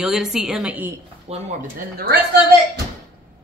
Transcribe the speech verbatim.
You'll get to see Emma eat one more, but then the rest of it